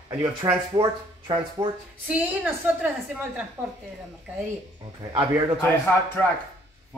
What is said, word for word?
And you have transport? Transport? Sí, nosotros hacemos el transporte de la mercadería. Okay. Abierto todo. I have track.